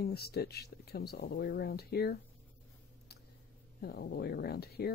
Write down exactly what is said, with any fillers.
The stitch that comes all the way around here and all the way around here.